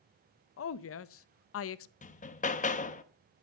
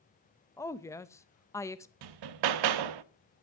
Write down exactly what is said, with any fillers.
Oh, yes. I